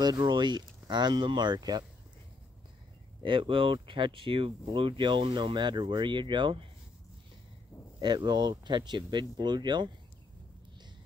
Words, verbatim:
literally on the market. It will catch you bluegill no matter where you go. It will catch you big bluegill.